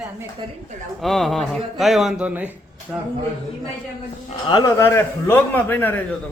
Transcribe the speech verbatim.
હા હા કઈ વાંધો નહીં. હાલો તારે વ્લોગમાં બન્યા રહેજો.